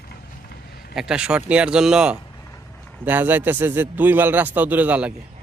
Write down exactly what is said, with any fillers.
একটা শট নেওয়ার জন্য দেখা যাইতেছে যে দুই মাইল রাস্তাও দূরে যাওয়া লাগে।